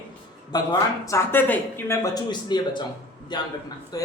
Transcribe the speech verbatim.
भगवान चाहते थे कि मैं बचूं, इसलिए बचाऊं, ध्यान रखना। तो